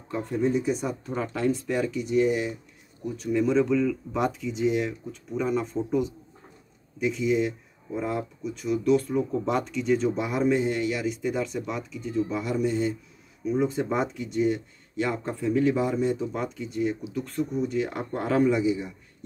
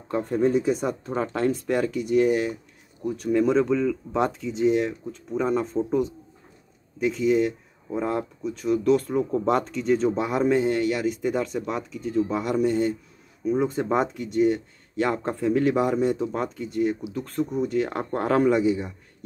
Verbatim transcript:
आपका फैमिली के साथ थोड़ा टाइम स्पेयर कीजिए, कुछ मेमोरेबल बात कीजिए, कुछ पुराना फ़ोटो देखिए, और आप कुछ दोस्त लोग को बात कीजिए जो बाहर में हैं, या रिश्तेदार से बात कीजिए जो बाहर में हैं, उन लोग से बात कीजिए, या आपका फैमिली बाहर में है तो बात कीजिए, कुछ दुख सुख हो जाए आपको आराम लगेगा।